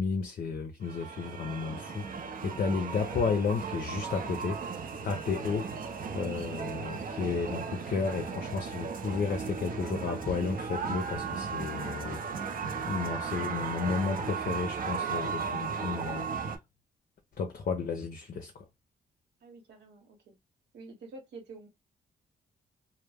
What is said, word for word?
C'est euh, qui nous a fait vivre un moment fou. Est allé d'Apo Island qui est juste à côté, A P O, euh, qui est mon coup de cœur. Et franchement, si vous pouvez rester quelques jours à Apo Island, faites-le parce que c'est mon moment préféré, je pense, de film. Top trois de l'Asie du Sud-Est, quoi. Ah oui, carrément, ok. Oui, c'est toi qui étais où?